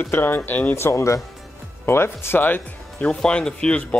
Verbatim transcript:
the trunk and it's on the left side, you'll find the fuse box.